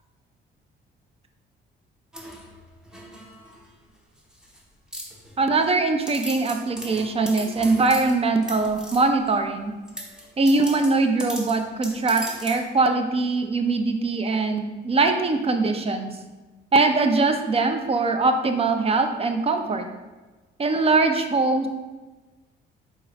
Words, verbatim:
Another intriguing application is environmental monitoring. A humanoid robot could track air quality, humidity, and lighting conditions and adjust them for optimal health and comfort. In large homes,